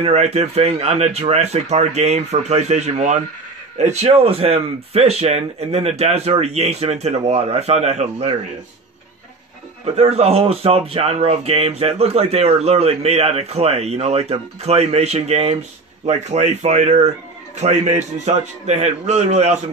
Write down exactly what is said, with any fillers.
interactive thing on the Jurassic Park game for PlayStation one. It shows him fishing, and then the dinosaur yanks him into the water. I found that hilarious. But there's a whole subgenre of games that look like they were literally made out of clay. You know, like the claymation games, like Clay Fighter, Claymates and such. They had really, really awesome